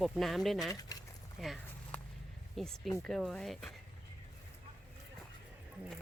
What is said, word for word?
ระบบน้ำด้วยนะเนี่ยมีสปริงเกอร์ไว้